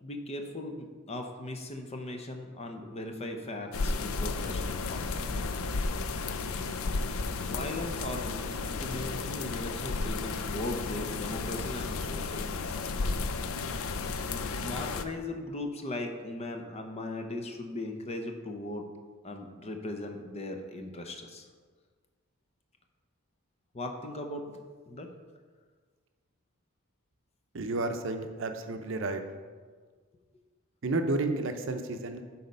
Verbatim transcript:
Be careful of misinformation and verify facts before trusting comments. Violence or discrimination in relationship is both democracy and social harm. Marginalized groups like women and minorities should be encouraged to vote and represent their interests. What think about that? You are saying absolutely right. You know, during election season,